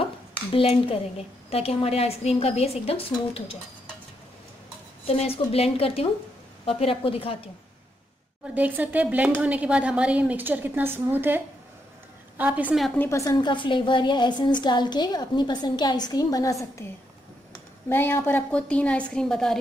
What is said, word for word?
Blend करेंगे ताकि हमारे आइसक्रीम का बेस एकदम स्मूथ हो जाए। तो मैं इसको ब्लेंड करती हूँ और फिर आपको दिखाती हूँ। और देख सकते हैं ब्लेंड होने के बाद हमारे ये मिक्सचर कितना स्मूथ है। आप इसमें अपनी पसंद का फ्लेवर या एसेंस डाल के अपनी पसंद की आइसक्रीम बना सकते हैं। मैं यहाँ पर आपको तीन आइसक्रीम बता रही हूँ।